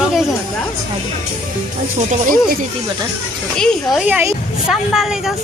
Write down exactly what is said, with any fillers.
छोटो साम्बाले